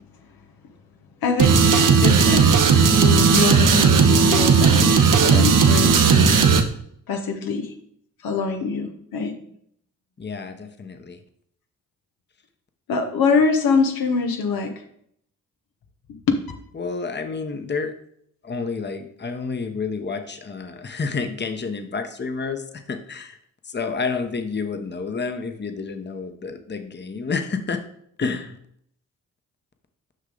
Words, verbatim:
Evet. Passively following you, right? Yeah, definitely. But what are some streamers you like? Well, I mean, they're only like I only really watch uh Genshin Impact streamers. So I don't think you would know them if you didn't know the the game.